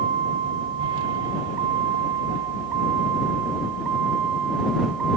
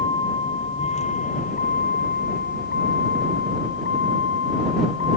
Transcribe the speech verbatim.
(no speech)